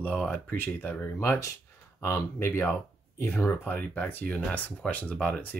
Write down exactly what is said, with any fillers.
below. I'd appreciate that very much. Um, maybe I'll even reply back to you and ask some questions about it. See